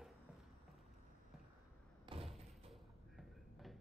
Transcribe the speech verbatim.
(no speech)